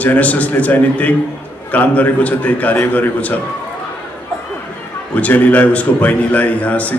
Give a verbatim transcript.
जेनेसिसले चाहिँ नि त्यही काम गरेको छ, त्यही कार्य गरेको छ। उज्यालीलाई उसको बहिनीलाई यहाँ